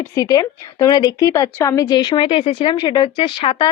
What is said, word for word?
জিপসিতে। তোমরা দেখতেই পাচ্ছ আমি যে সময়টা এসেছিলাম সেটা হচ্ছে সাতাশ